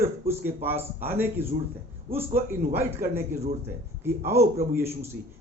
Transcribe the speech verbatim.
सिर्फ उसके पास आने की जरूरत है, उसको इनवाइट करने की जरूरत है कि आओ प्रभु यीशु मसीह